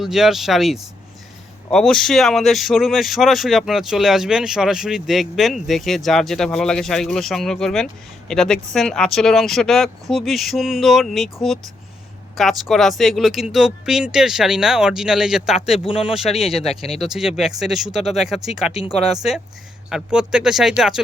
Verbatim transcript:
Soldier saris অবশ্যই আমাদের শোরুমে সরাসরি আপনারা চলে আসবেন, সরাসরি দেখবেন, দেখে যার যেটা ভালো লাগে শাড়িগুলো সংগ্রহ করবেন। এটা দেখতেছেন আঁচলের অংশটা খুবই সুন্দর নিখুঁত কাজ করা আছে। এগুলো কিন্তু প্রিন্টের শাড়ি না, অরিজিনালে যে তাতে বুনানো শাড়ি। এই যে দেখেন, এটা হচ্ছে যে ব্যাক সাইডের সুতাটা দেখাচ্ছি, কাটিং করা আছে। আর প্রত্যেকটা শাড়িতে আঁচল